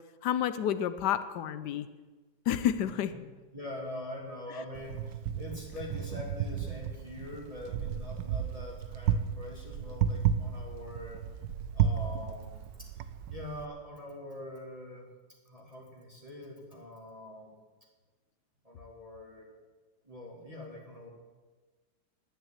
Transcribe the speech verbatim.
How much would your popcorn be? Like, Yeah, no, I know. I mean, it's like exactly the same here, but I mean, not not that kind of prices. Well, like on our, um, yeah, on our, how, how can you say it? Um, on our, well, yeah, like on our